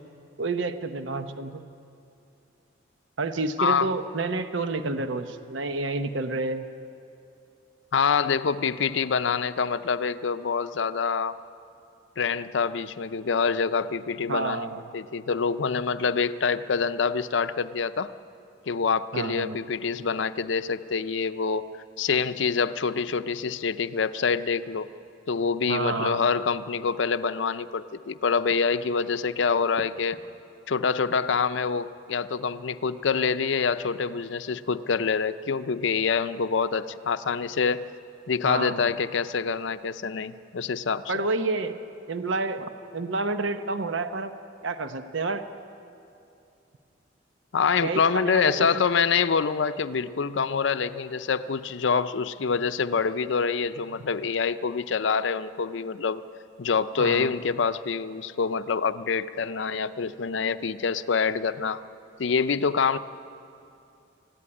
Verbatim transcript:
कोई भी एक्टर ले लो आजकल तो हर चीज के लिए हाँ तो नए नए टूल निकल रहे रोज नए एआई निकल रहे। हाँ, देखो पीपीटी बनाने का मतलब एक बहुत ज्यादा ट्रेंड था बीच में, क्योंकि हर जगह पीपीटी बनानी हाँ पड़ती थी, तो लोगों ने मतलब एक टाइप का धंधा भी स्टार्ट कर दिया था कि वो आपके लिए हाँ पीपीटीज बना के दे सकते हैं, ये वो। सेम चीज अब छोटी छोटी सी स्टेटिक वेबसाइट देख लो, तो वो भी मतलब हर हाँ कंपनी को पहले बनवानी पड़ती थी, पर अब एआई की वजह से क्या हो रहा है कि छोटा छोटा काम है वो या तो कंपनी खुद कर ले रही है या छोटे बिजनेसेस खुद कर ले रहे हैं। क्यों? क्योंकि एआई उनको बहुत अच्छा आसानी से दिखा देता है हाँ। कि कैसे करना है कैसे नहीं, उस हिसाब बट से। वही है एम्प्लॉय एम्प्लॉयमेंट रेट कम हो रहा है पर क्या कर सकते हैं बट हाँ, यही एम्प्लॉयमेंट चीजें ऐसा तो मैं नहीं बोलूंगा कि बिल्कुल कम हो रहा है, लेकिन जैसे अब कुछ जॉब्स उसकी वजह से बढ़ भी तो रही है, जो मतलब एआई को भी चला रहे हैं उनको भी मतलब जॉब तो यही हाँ उनके पास भी, उसको मतलब अपडेट करना या फिर उसमें नए फीचर्स को ऐड करना, तो ये भी तो काम